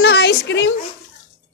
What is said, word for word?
No ice cream.